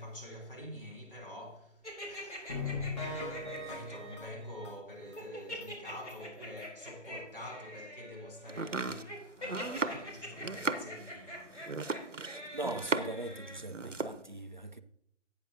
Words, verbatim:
Faccio gli affari miei, però non vengo per, per, giudicato, per sopportato perché devo stare no, assolutamente Giuseppe, infatti